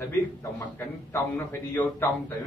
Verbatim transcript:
Phải biết động mạch cảnh trong nó phải đi vô trong, tại